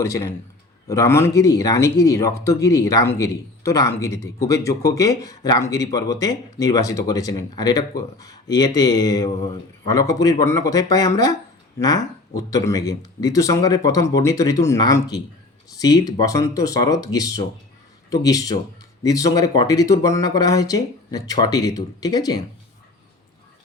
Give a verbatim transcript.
করেছিলেন? রমনগিরি, রানীগিরি, রক্তগিরি, রামগিরি। তো রামগিরিতে কুবের যক্ষকে রামগিরি পর্বতে নির্বাসিত করেছিলেন। আর এটা ইয়েতে অলকাপুরীর বর্ণনা কোথায় পাই আমরা? না উত্তর মেঘে। ঋতুসংহারের প্রথম বর্ণিত ঋতুর নাম কি? শীত, বসন্ত, শরৎ, গ্রীষ্ম। তো গ্রীষ্ম। ঋতুসংহারে কটি ঋতুর বর্ণনা করা হয়েছে? না ছটি ঋতুর। ঠিক আছে।